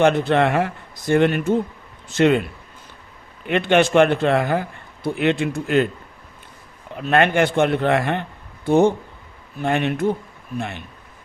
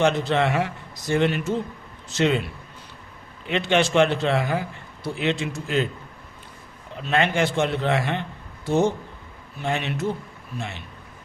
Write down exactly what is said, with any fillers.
Square लिख रहा है सेवन इंटू सेवन, एट का स्क्वायर लिख रहा है तो एट इंटू एट, और नाइन का स्क्वायर लिख रहा है तो नाइन इंटू नाइन।